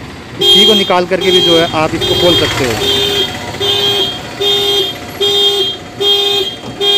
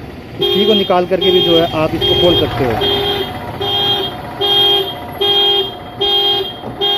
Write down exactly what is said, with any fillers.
की को निकाल करके भी जो है आप इसको खोल सकते हो।